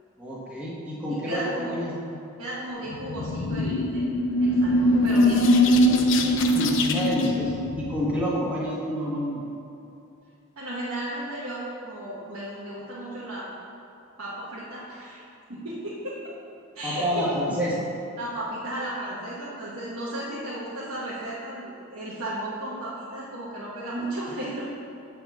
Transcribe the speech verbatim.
Okey, ¿y con Y qué lo queda como acompañas? queda como bien jugosito el el el sancocho, pero bien rico. Sí, suena delicioso, ¿y con qué lo acompañas tú normalmente? Bueno, generalmente yo, como me gu me gusta mucho la papa frita. Papa a la francesa. Las papitas a la francesa, entonces, no sé si te gusta esa receta, el salmón con papitas como que no pega mucho, pero